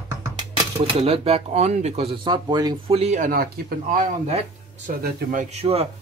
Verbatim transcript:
put the lid back on because it's not boiling fully, and I keep an eye on that so that to make sure